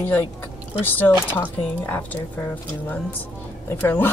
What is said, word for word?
Like, we're still talking after for a few months, like for a long